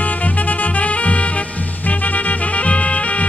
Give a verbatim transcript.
(no speech)